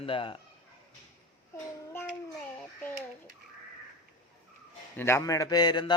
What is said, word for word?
എന്താ നിന്റെ അമ്മയുടെ പേരെന്താ?